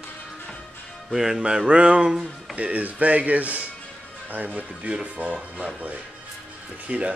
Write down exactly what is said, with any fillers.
We're in my room. It is Vegas. I'm with the beautiful, lovely Nikita.